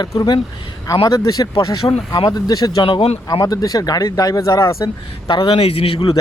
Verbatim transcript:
করবেন। আমাদের দেশের প্রশাসন, আমাদের দেশের জনগণ, আমাদের দেশের গাড়ির ড্রাইভার যারা আছেন তারা যেন এই জিনিসগুলো